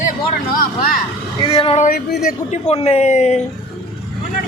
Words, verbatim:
போடணும். அப்ப இது என்னோட வைப்பு, இது குட்டி பொண்ணு.